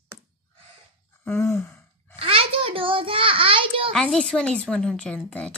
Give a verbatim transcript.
Mm. I don't know that. I don't. And this one is one hundred thirty.